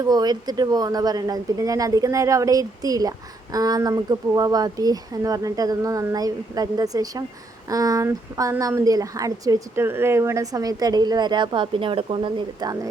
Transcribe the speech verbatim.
പോ എടുത്തിട്ട് പോകുമെന്ന് പറയണ്ടായിരുന്നു. പിന്നെ ഞാൻ അധികം നേരം അവിടെ ഇരുത്തിയില്ല. നമുക്ക് പോവാ വാപ്പി എന്ന് പറഞ്ഞിട്ട് അതൊന്ന് നന്നായി വരുന്ന ശേഷം വന്നാൽ മതിയല്ലോ, അടച്ചു വെച്ചിട്ട് വേവുന്ന സമയത്ത് ഇടയിൽ വരാം പാപ്പിനെ അവിടെ കൊണ്ടുവന്ന് ഇരുത്താമെന്ന്